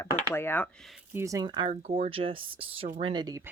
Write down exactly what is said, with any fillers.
book layout using our gorgeous Serenity